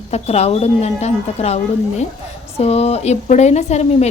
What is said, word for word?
అంత క్రౌడ్ ఉందంటే అంత క్రౌడ్ ఉంది. సో ఎప్పుడైనా సరే మేము